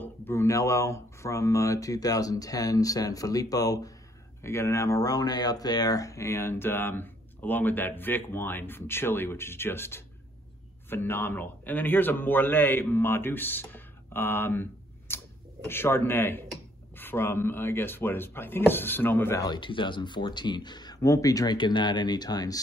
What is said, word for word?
Brunello from uh, two thousand ten, San Filippo. I got an Amarone up there, and um, along with that Vic wine from Chile, which is just phenomenal. And then here's a Morlaix Madus um, Chardonnay from, I guess, what is, I think it's the Sonoma Valley, two thousand fourteen. Won't be drinking that anytime soon.